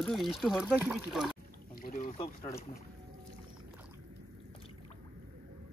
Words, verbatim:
ಅದು ಇಷ್ಟು ಹೊರದಾಕಿ ಬಿಚ್ಚಿಕೊಂಡು ಸ್ವಲ್ಪ ಸ್ಟಾರ್ಟ್